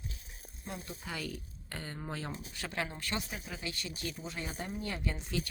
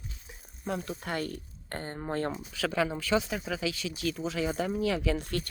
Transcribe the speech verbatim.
Mam tutaj moją przebraną siostrę, która tutaj siedzi dłużej ode mnie, więc wiecie,